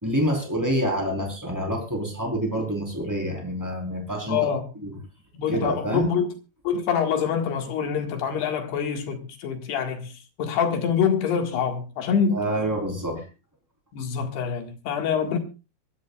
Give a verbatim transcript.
ليه مسؤولية على نفسه، يعني علاقته بأصحابه دي برضه مسؤولية، يعني ما, ما ينفعش أنت اه بوينت كده، بوينت فاهم؟ بوينت بوينت فعلا والله. زي ما انت مسؤول ان انت تعامل اهلك كويس وت... وت... يعني وتحاول تهتم بيهم، كذلك صحابك عشان. أيوه بالظبط. بالظبط يا غالي، فانا ربنا